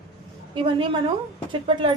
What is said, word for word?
ఇవన్నీ మనం చిట్పట్లాడి